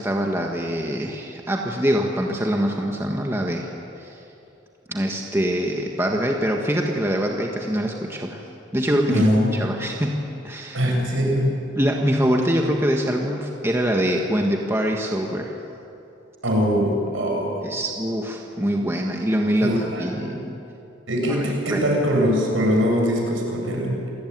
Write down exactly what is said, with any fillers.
Estaba la de... Ah, pues digo, para empezar la más famosa, ¿no? La de... Este... Bad Guy, pero fíjate que la de Bad Guy casi no la escuchaba. De hecho, creo que ni la escuchaba. Sí. La, mi favorita yo creo que de ese álbum era la de When the Party's Over. Oh, oh. Es, uff, muy buena. Y lo Melody. ¿Qué, qué, qué tal con los, con los nuevos discos con él?